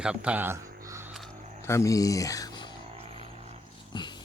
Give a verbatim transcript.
ครับถ้าถ้ามี